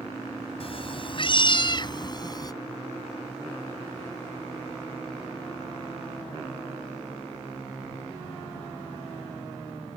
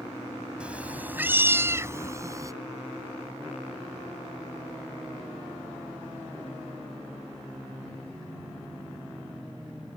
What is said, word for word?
(no speech)